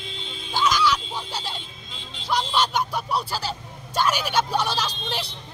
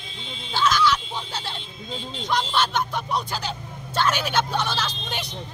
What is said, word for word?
দাঁড়ান, বলতে দেন, সংবাদ মাধ্যম পৌঁছে দেন। চারিদিকে